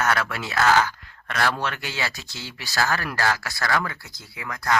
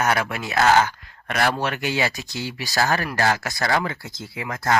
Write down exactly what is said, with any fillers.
Hara bane a'a ramuwar gayya take yi bisa harin da ƙasar Amurka ke kai mata.